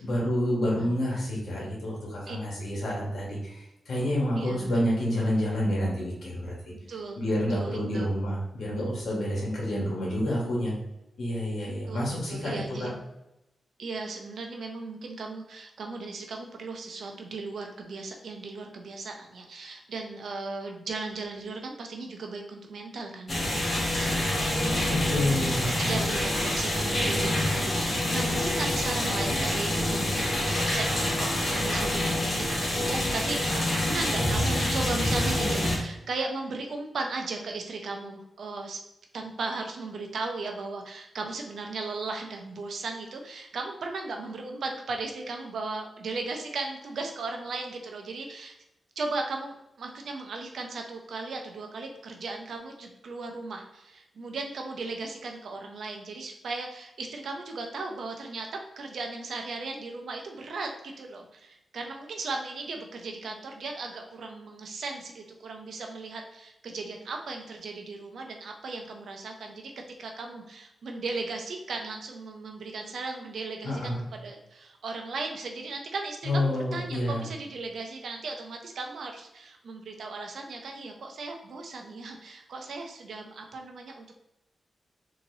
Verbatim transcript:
Baru baru ngeh sih, Kak, gitu waktu Kakak Iya. ngasih saran tadi. Kayaknya emang aku harus Iya. banyakin jalan-jalan deh nanti weekend berarti. Betul Biar nggak betul perlu di itu. rumah, biar nggak usah beresin kerjaan rumah juga akunya. Iya iya iya, Betul masuk sih, betul, Kak, iya itu, jadi Kak. iya sebenarnya memang mungkin kamu kamu dan istri kamu perlu sesuatu di luar kebiasa yang di luar kebiasaan ya. Dan, eee, jalan-jalan di luar kan pastinya juga baik untuk mental kan ya, Betul. dari refleksi kamu di rumah. Nah mungkin ada saran lain dari mungkin saya tahu kamu hobi refleksi tentu saja, tapi pernah nggak kamu mencoba misalnya gini, kayak memberi umpan aja ke istri kamu, eee, s tanpa harus memberitahu ya bahwa kamu sebenarnya lelah dan bosan itu, kamu pernah nggak memberi umpan kepada istri kamu bahwa delegasikan tugas ke orang lain gitu loh. Jadi coba kamu maksudnya mengalihkan satu kali atau dua kali pekerjaan kamu itu keluar rumah. Kemudian kamu delegasikan ke orang lain. Jadi supaya istri kamu juga tahu bahwa ternyata pekerjaan yang sehari-harian di rumah itu berat gitu loh. Karena mungkin selama ini dia bekerja di kantor, dia agak kurang mengesense gitu, kurang bisa melihat kejadian apa yang terjadi di rumah dan apa yang kamu rasakan. Jadi ketika kamu mendelegasikan, langsung mem memberikan saran, mendelegasikan Heeh. kepada orang lain, bisa jadi nanti kan istri kamu Oh, bertanya, "Kok iya. bisa didelegasikan?" Nanti otomatis kamu harus memberitahu alasannya kan, "Iya, kok saya bosan ya, kok saya sudah apa namanya, untuk